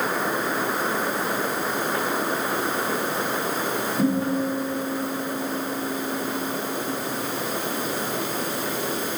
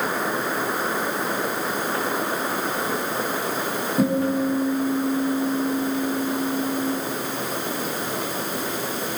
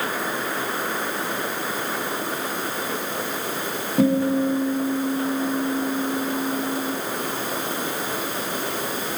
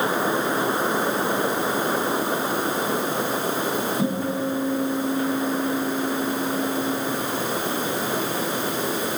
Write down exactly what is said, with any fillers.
(no speech)